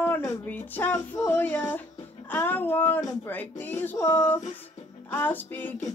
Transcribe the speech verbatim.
I wanna reach out for you. I wanna break these walls. I speak